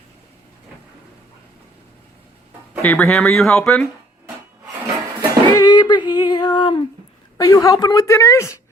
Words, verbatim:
Abraham, are you helping? Abraham, are you helping with dinners?